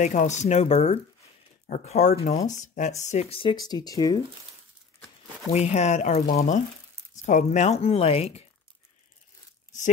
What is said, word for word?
they call snowbird or cardinals. That's six sixty-two. We had our llama. It's called Mountain Lake.